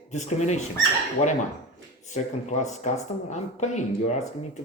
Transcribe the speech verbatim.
Discrimination. What am I? Second class customer? I'm paying. You're asking me to